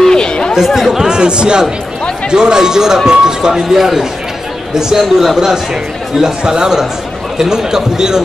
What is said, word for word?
Testigo presencial, llora y llora por tus familiares, deseando el abrazo y las palabras que nunca pudieron